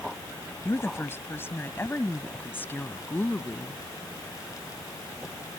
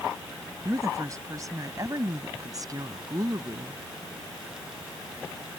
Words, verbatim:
You're the first person I ever knew that could steal a gula weed.